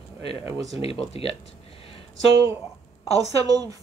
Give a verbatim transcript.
I, I wasn't able to get. So I'll settle